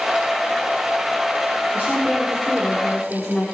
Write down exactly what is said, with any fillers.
The Chamber of the Theatre is, is next.